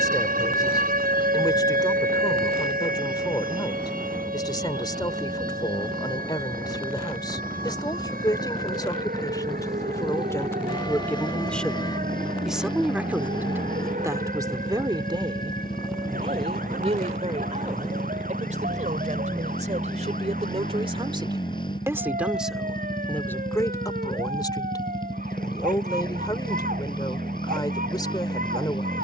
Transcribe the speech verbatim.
staircases, in which to drop a comb upon a bedroom floor at night is to send a stealthy footfall on an errand through the house. His thoughts reverting from this occupation to the little old gentleman who had given him the shilling, he suddenly recollected that that was the very day, nay, nearly the very hour, at which the little old gentleman had said he should be at the notary's house again. Scarcely done so, and there was a great uproar in the street, and the old lady, hurrying to the window, cried that Whisker had run away.